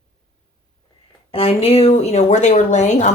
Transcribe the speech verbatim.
And I knew, you know, where they were laying on